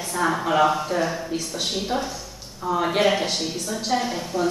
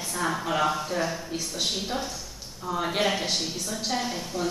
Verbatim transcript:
szám alatt biztosított. A Gyerekesség Bizottság egy